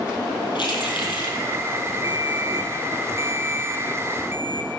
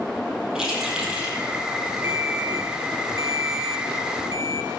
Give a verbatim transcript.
(no speech)